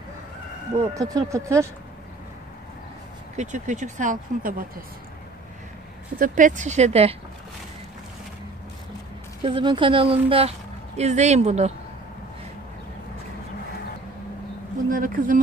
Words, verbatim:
bu pıtır pıtır küçük küçük salkım domates. Bu da pet şişede. Kızımın kanalında izleyin bunu. Bunları kızımın